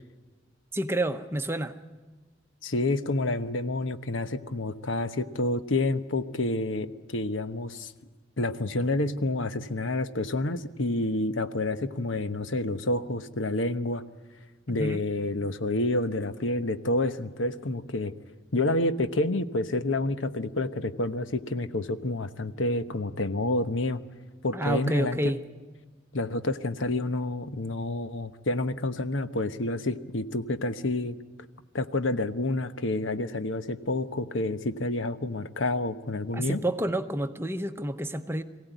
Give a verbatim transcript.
Sí, creo, me suena. Sí, es como la de un demonio que nace como cada cierto tiempo, que, que digamos, la función de él es como asesinar a las personas y apoderarse como de, no sé, de los ojos, de la lengua, Ujú. de los oídos, de la piel, de todo eso. Entonces, como que yo la vi de pequeño y pues es la única película que recuerdo así que me causó como bastante como temor, miedo, porque Ah, ahí ok, en ok. adelante las otras que han salido no, no, ya no me causan nada, por decirlo así. ¿Y tú qué tal si te acuerdas de alguna que haya salido hace poco, que sí te haya dejado como marcado o con algún Hace miedo? poco, ¿no? Como tú dices, como que se ha perdido.